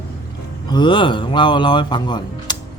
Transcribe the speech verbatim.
เออต้องเล่าเล่าให้ฟังก่อน